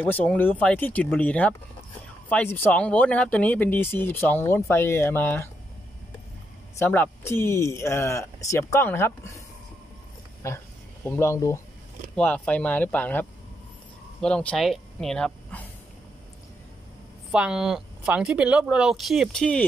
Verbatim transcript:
ประสงค์หรือไฟที่จุดบุหรี่นะครับไฟสิบสองโวลต์นะครับตัวนี้เป็น ดี ซี สิบสองโวลต์ไฟมาสำหรับที่เสียบกล้องนะครับผมลองดูว่าไฟมาหรือเปล่านะครับก็ต้องใช้นี่นะครับฝั่งฝั่งที่เป็นลบเราคีบที่